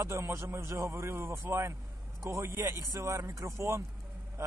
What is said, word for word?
Може, ми вже говорили в офлайн, в кого є ікс ел ар мікрофон,